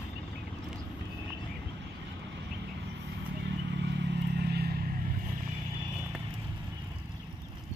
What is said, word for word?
(no speech)